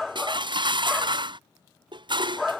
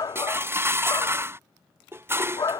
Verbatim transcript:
(no speech)